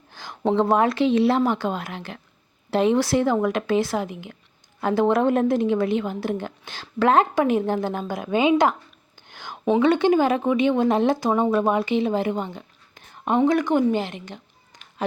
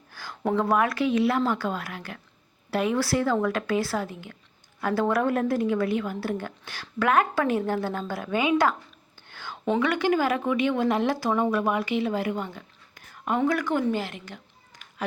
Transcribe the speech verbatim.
உங்கள் வாழ்க்கையை இல்லாமாக்க வராங்க. தயவு செய்து அவங்கள்ட்ட பேசாதீங்க. அந்த உறவுலேருந்து நீங்கள் வெளியே வந்துடுங்க. பிளாக் பண்ணிடுங்க அந்த நம்பரை. வேண்டாம். உங்களுக்குன்னு வரக்கூடிய ஒரு நல்ல துணை உங்கள் வாழ்க்கையில் வருவாங்க. அவங்களுக்கும் உண்மையாக இருங்க.